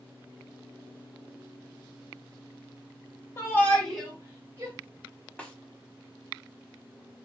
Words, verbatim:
How are you?